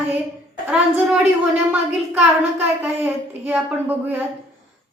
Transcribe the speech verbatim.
आहे. रांजणवाडी होण्यामागील कारण काय काय आहेत हे आपण बघूयात.